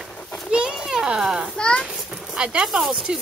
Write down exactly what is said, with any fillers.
Yeah. Mom? Uh, that ball's too